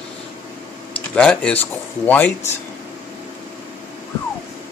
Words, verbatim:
That is quite